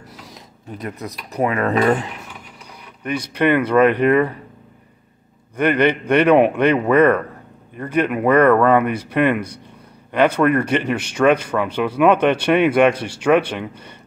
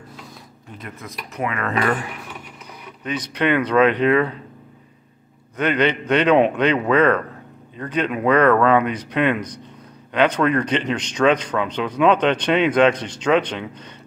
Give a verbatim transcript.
You get this pointer here. These pins right here, they, they, they don't, they wear. You're getting wear around these pins. And that's where you're getting your stretch from. So it's not that chain's actually stretching.